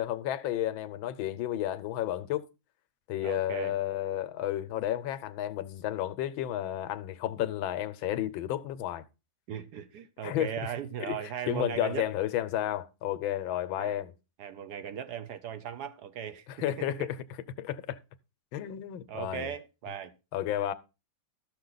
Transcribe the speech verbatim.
Hôm khác đi anh em mình nói chuyện chứ bây giờ anh cũng hơi bận chút. Thì Ok. uh, ừ thôi để hôm khác anh em mình tranh luận tiếp, chứ mà anh thì không tin là em sẽ đi tự túc nước ngoài. Ok anh, rồi hẹn Chứng một minh ngày cho gần anh xem nhất. thử xem sao. Ok rồi, bye em. Hẹn một ngày gần nhất em sẽ cho anh sáng mắt. Ok. Ok, Rồi, bye. ok bye.